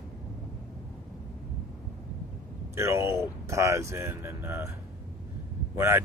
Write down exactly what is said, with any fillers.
it all ties in, and uh, when I